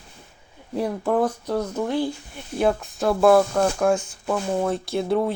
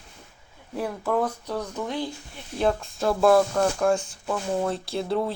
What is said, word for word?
Він просто злий, як собака якась з помойки, друзі.